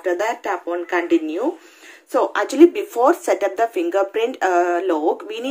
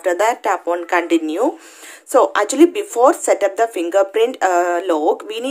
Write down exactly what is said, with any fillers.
After that, tap on continue. So actually before set up the fingerprint uh, lock, we need